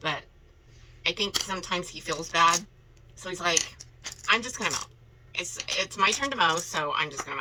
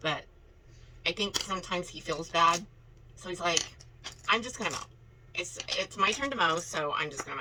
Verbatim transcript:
But I think sometimes he feels bad. So he's like, I'm just going to mow. It's, it's my turn to mow, so I'm just going to mow.